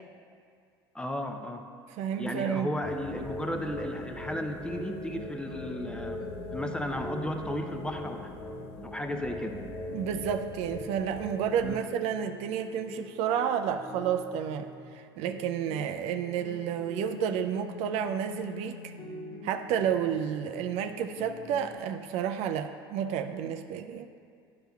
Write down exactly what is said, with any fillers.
اه اه. فاهم ف يعني هو ال- المجرد ال- ال- الحاله اللي بتيجي دي بتيجي في ال- في مثلا هنقضي وقت طويل في البحر او او حاجه زي كده. بالظبط يعني، فلا مجرد مم. مثلا الدنيا بتمشي بسرعة، لا خلاص تمام. لكن ان ال... يفضل الموج طالع ونازل بيك حتى لو ال- المركب ثابتة، بصراحة لا، متعب بالنسبة لي.